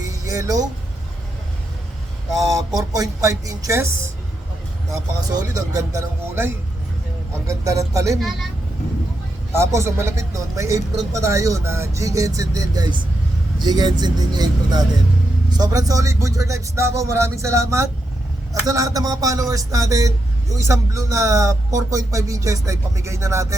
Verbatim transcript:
Yellow. Uh, four point five inches. Napaka-solid. Ang ganda ng kulay. Ang ganda ng talim. Tapos, ang malapit nun, may apron pa tayo na G-Gensen din, guys. G-Gensen din yung apron natin. Sobrang solid. Butcher Knives Davao. Maraming salamat. At sa lahat ng mga followers natin, yung isang blue na four point five inches ay pamigay na natin.